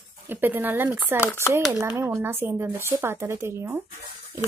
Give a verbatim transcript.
இப்போ இது நல்லா மிக்ஸ் ஆயிடுச்சு எல்லாமே ஒண்ணா சேர்ந்து வந்துருச்சு பார்த்தாலே தெரியும் இது